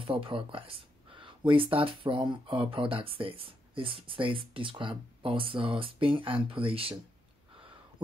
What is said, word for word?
for progress. We start from a product state. This state describes both the spin and position.